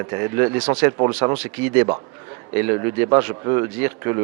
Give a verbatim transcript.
L'essentiel pour le salon, c'est qu'il y ait débat. Et le, le débat, je peux dire que le